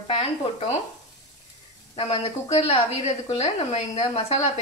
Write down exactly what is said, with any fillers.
pan போட்டோம். நம்ம அந்த குக்கர்ல அவியறதுக்குள்ள நம்ம இந்த மசாலா